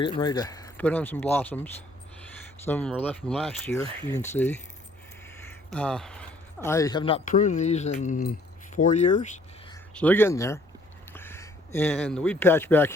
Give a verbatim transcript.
Getting ready to put on some blossoms. Some of them are left from last year, you can see. Uh, I have not pruned these in four years, so they're getting there. And the weed patch back